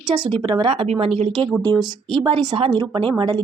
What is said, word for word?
ಕಿಚ್ಚ ಸುದೀಪ್ ರವರ ಅಭಿಮಾನಿಗಳಿಗೆ good news. ಈ ಬಾರಿ ಸಹ ನಿರೂಪಣೆ ಮಾಡಲಿದ್ದಾರೆ.